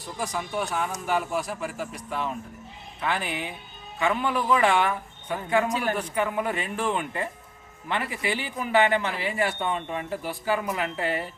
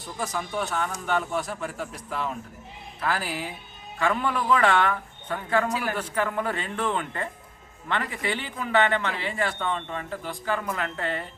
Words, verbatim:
సుఖ సంతోష ఆనందాల కోసం పరితపిస్తూ ఉంటుంది. కానీ కర్మలు కూడా సత్కర్మలు దుష్కర్మలు రెండూ ఉంటే మనకి తెలియకుండానే మనం ఏం చేస్తూ ఉంటాం అంటే దుష్కర్మలు అంటే